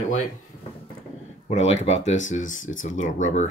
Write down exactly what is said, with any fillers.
Light. What I like about this is it's a little rubber